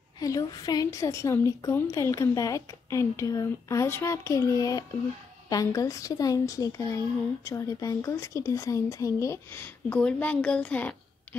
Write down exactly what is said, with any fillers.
Hello friends, अस्सलाम वालेकुम, welcome back. And आज मैं आपके लिए बैंगल्स डिज़ाइंस लेकर आई हूँ। चौड़े बैंगल्स की डिज़ाइंस हैंगे, गोल्ड बैंगल्स हैं